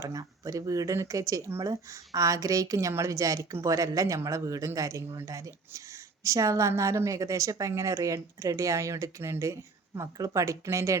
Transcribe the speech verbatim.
തുടങ്ങാം. ഒരു വീടിനൊക്കെ നമ്മൾ ആഗ്രഹിക്കും, നമ്മൾ വിചാരിക്കും പോലെയല്ല നമ്മളെ വീടും കാര്യങ്ങളും ഉണ്ടാകും. ഇൻഷാ അല്ലാഹ് എന്നാലും ഏകദേശം ഇപ്പം ഇങ്ങനെ റെഡി ആയിക്കൊണ്ടിരിക്കുന്നുണ്ട്. മക്കൾ പഠിക്കണതിൻ്റെ